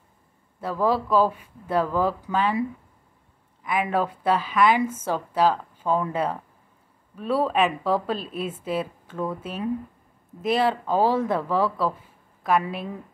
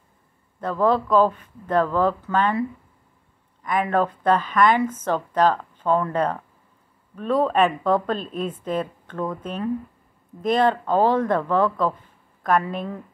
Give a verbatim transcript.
the work of the workman and of the hands of the founder. Blue and purple is their clothing. They are all the work of cunning